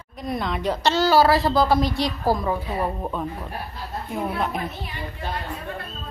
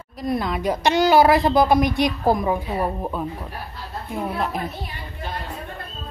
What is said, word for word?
Kena jo telur sapa kemiji kom ro suwuan kok. Yo lak eh.